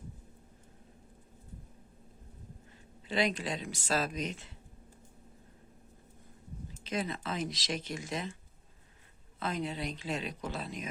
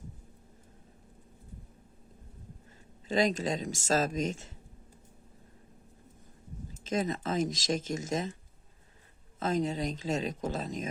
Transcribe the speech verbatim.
Renklerimiz sabit. Gene aynı şekilde aynı renkleri kullanıyorum.